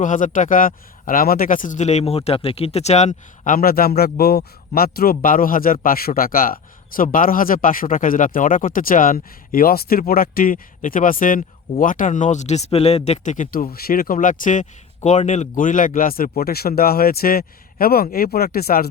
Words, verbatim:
হাজার টাকা। আর আমাদের কাছে যদি এই মুহূর্তে আপনি কিনতে চান আমরা দাম রাখবো মাত্র বারো হাজার পাঁচশো টাকা। সো বারো হাজার পাঁচশো টাকায় যদি আপনি অর্ডার করতে চান এই অস্থির প্রোডাক্টটি দেখতে পাচ্ছেন ওয়াটার নোজ ডিসপ্লে, দেখতে কিন্তু সেরকম লাগছে। কর্নেল গরিলা গ্লাসের প্রোটেকশন দেওয়া হয়েছে এবং এই প্রোডাক্টটি চার্জ